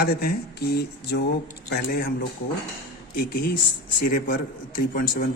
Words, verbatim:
देते हैं कि जो पहले हम लोग को एक ही सिरे पर तीन पॉइंट सात